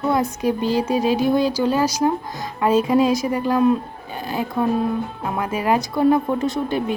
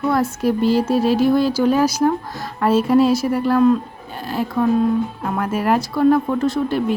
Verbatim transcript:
আজকে বিয়েতে রেডি হয়ে চলে আসলাম আর এখানে এসে দেখলাম এখন আমাদের রাজকন্যা ফটোশুটে